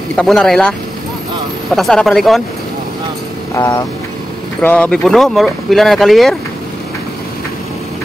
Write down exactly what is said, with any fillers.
Kita na rela. Oo. Patas ara para likon. Oo. Ah. Grabe puno, pila na clear.